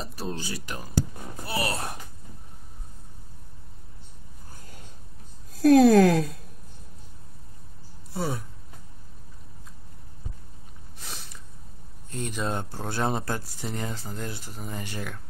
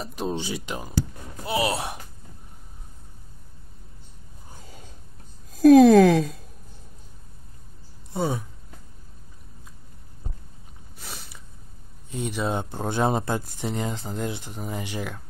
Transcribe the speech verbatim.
A to už je to. Oh. Hmm. И да продължавам напред с деня с надеждата на Ежера.